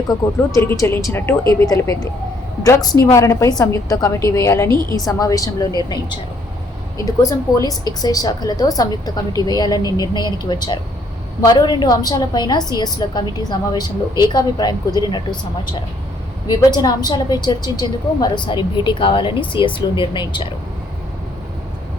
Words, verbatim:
ఒక్క కోట్లు తిరిగి చెల్లించినట్టు ఏబీ తెలిపింది. డ్రగ్స్ నివారణపై సంయుక్త కమిటీ వేయాలని ఈ సమావేశంలో నిర్ణయించారు. ఇందుకోసం పోలీస్, ఎక్సైజ్ శాఖలతో సంయుక్త కమిటీ వేయాలని నిర్ణయానికి వచ్చారు. మరో రెండు అంశాలపైన సీఎస్ల కమిటీ సమావేశంలో ఏకాభిప్రాయం కుదిరినట్టు సమాచారం. విభజన అంశాలపై చర్చించేందుకు మరోసారి భేటీ కావాలని సీఎస్లు నిర్ణయించారు.